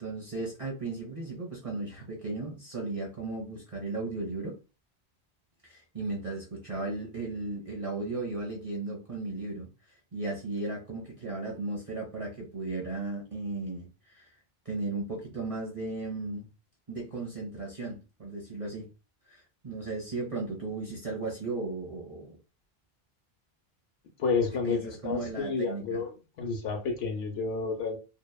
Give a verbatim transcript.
Entonces, al principio, principio, pues cuando yo era pequeño, solía como buscar el audiolibro y mientras escuchaba el, el, el audio iba leyendo con mi libro. Y así era como que creaba la atmósfera para que pudiera eh, tener un poquito más de, mm, de concentración, por decirlo así. No sé si de pronto tú hiciste algo así o, o, Pues o qué cuando yo piensas estaba como de la técnica. estudiando, cuando estaba pequeño, yo